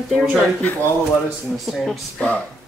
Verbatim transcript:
There we'll try to keep all the lettuce in the same spot.